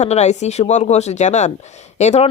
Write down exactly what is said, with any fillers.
থানার আইসি সুমন ঘোষ জানান, এ ধরনের